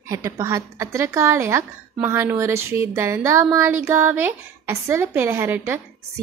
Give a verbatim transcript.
හැට පහත් අතර කාලයක් මහනුවර ශ්‍රී දළදා මාලිගාවේ ඇසළ පෙරහැරට